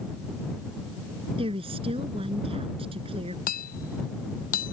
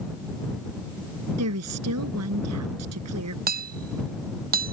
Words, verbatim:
There is still one count to clear.